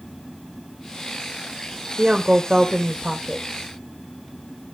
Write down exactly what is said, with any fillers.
The uncle felt in his pocket.